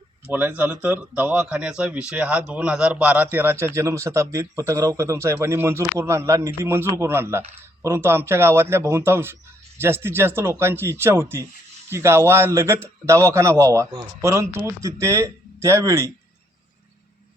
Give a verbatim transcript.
बोलायचं झालं तर दवाखान्याचा विषय हा दोन हजार बारा तेराच्या जन्मशताब्दीत पतंगराव कदम साहेबांनी मंजूर करून आणला, निधी मंजूर करून आणला. परंतु आमच्या गावातल्या बहुतांश जास्तीत जास्त लोकांची इच्छा होती की गावालगत दवाखाना व्हावा. परंतु तिथे त्यावेळी